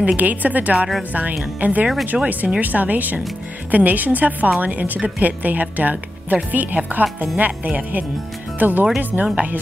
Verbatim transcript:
the gates of the daughter of Zion, and there rejoice in your salvation. The nations have fallen into the pit they have dug. Their feet have caught the net they have hidden. The Lord is known by his